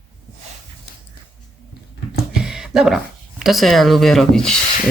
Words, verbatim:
Dobra, to co ja lubię robić